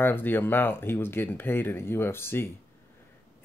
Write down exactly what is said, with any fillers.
times the amount he was getting paid in the U F C.